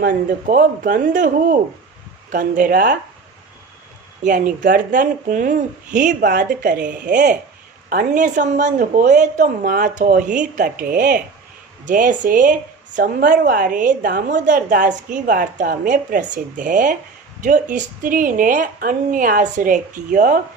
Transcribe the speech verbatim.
मंद को गंध हूँ, कंधरा यानी गर्दन को ही बाध करे है। अन्य संबंध होए तो माथो ही कटे। जैसे संभरवारे दामोदर दास की वार्ता में प्रसिद्ध है, जो स्त्री ने अन्य आश्रय कियो